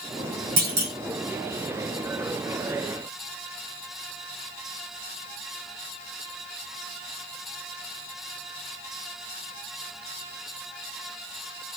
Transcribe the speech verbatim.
(no speech)